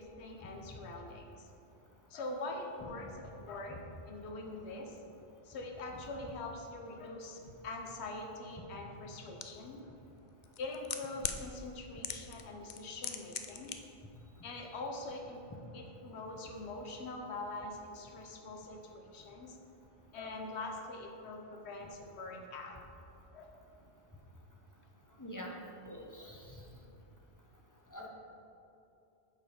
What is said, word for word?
and surroundings. So why it works at work in doing this? So it actually helps you reduce anxiety and frustration. It improves concentration and decision making. And it also it, it promotes emotional balance in stressful situations. And lastly, it will prevent burnout. Yeah.